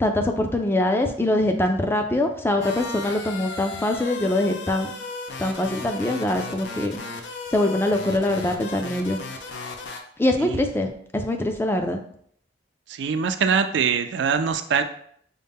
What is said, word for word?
tantas oportunidades y lo dejé tan rápido. O sea, otra persona lo tomó tan fácil y yo lo dejé tan, tan fácil también. O sea, es como que se vuelve una locura, la verdad, pensar en ello. Y es muy triste, es muy triste, la verdad. Sí, más que nada te, te da nostalgia